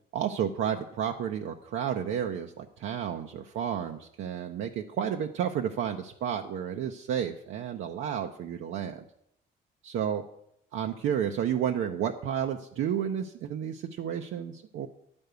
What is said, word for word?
Also, private property or crowded areas like towns or farms can make it quite a bit tougher to find a spot where it is safe and allowed for you to land. So I'm curious, are you wondering what pilots do in this in these situations? Or